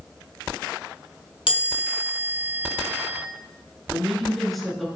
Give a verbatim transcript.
Umigil din sa